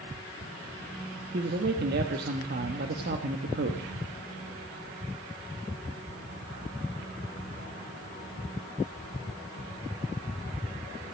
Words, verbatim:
He was awakened after some time by the stopping of the coach.